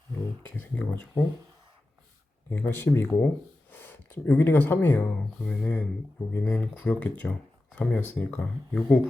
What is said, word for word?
이렇게 생겨가지고 얘가 십이고 요 길이가 삼이에요. 그러면은 여기는 구였겠죠. 삼이었으니까 요거